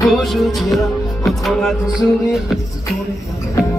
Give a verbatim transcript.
Aujourd'hui, on prendra ton sourire, tout ton état.